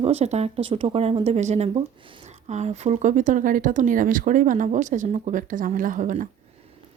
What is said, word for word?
সেটা একটা ছোটো কড়াইয়ের মধ্যে ভেজে নেব। আর ফুলকপি তরকারিটা তো নিরামিষ করেই বানাবো, সেজন্য খুব একটা ঝামেলা হবে না।